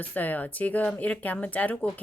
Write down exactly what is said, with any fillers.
었어요. 지금 이렇게 한번 자르고